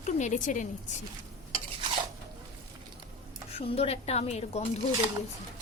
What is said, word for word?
একটু নেড়ে চেড়ে নিচ্ছি। সুন্দর একটা আমের গন্ধও বেরিয়েছে।